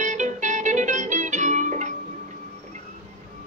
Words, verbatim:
(no speech)